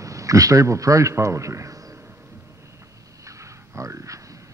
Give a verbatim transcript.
A stable price policy. I